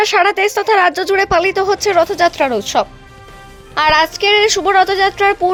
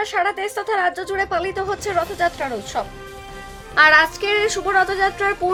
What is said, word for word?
সারা দেশ তথা রাজ্য জুড়ে পালিত হচ্ছে রথযাত্রার উৎসব। আর আজকের শুভ রথযাত্রার